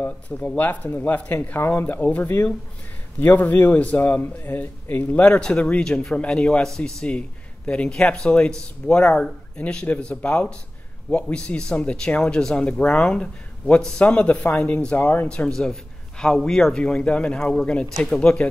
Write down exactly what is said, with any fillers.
Uh, to the left, in the left-hand column, the overview. The overview is um, a, a letter to the region from N E O S C C that encapsulates what our initiative is about, what we see some of the challenges on the ground, what some of the findings are in terms of how we are viewing them, and how we're going to take a look at